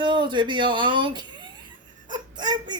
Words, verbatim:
J B L, I don't care.